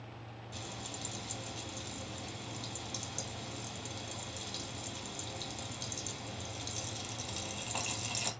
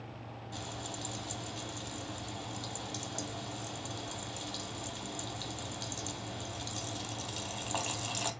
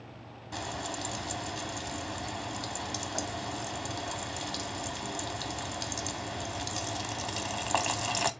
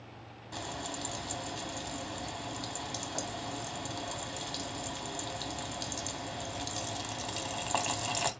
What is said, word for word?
(no speech)